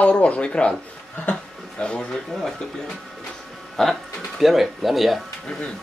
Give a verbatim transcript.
рожу экран. А рожу экран, а кто первый? А? Первый? Наверное, я.